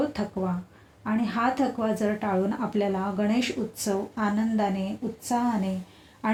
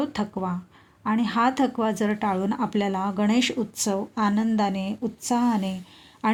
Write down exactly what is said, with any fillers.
थकवा. आणि हा थकवा जर टाळून आपल्याला गणेश उत्सव आनंदाने, उत्साहाने